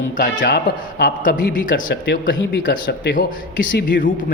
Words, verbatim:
का जाप आप कभी भी कर सकते हो, कहीं भी कर सकते हो, किसी भी रूप में